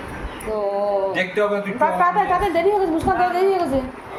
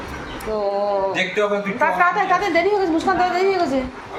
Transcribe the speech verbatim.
তো দেখতে হবে তাড়াতাড়ি তাড়াতাড়ি দেরি হয়ে গেছে, মুস্কান দেরি হয়ে গেছে।